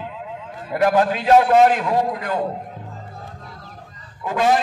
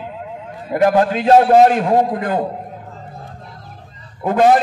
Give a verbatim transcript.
मेरा भतीजा उगाड़ी फूक दो उगाड़ी